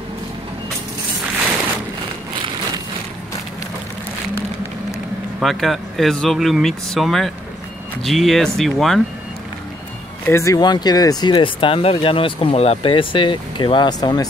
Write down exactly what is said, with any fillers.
Vaca S W Mix Summer G S D one. S D one quiere decir estándar, ya no es como la P S que va hasta un